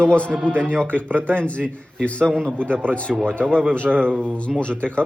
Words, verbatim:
До вас не буде ніяких претензій і все воно буде працювати. Але ви вже зможете